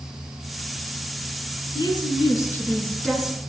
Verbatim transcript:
You used to be just